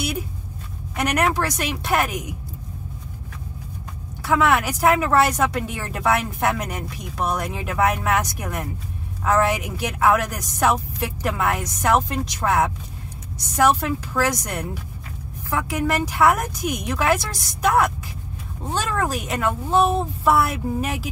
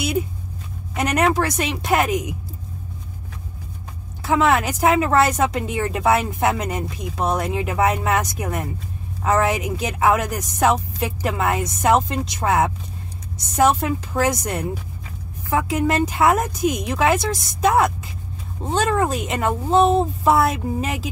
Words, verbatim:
and an empress ain't petty. Come on, it's time to rise up into your divine feminine, people, and your divine masculine, all right? And get out of this self-victimized, self-entrapped, self-imprisoned fucking mentality. You guys are stuck, literally, in a low-vibe, negative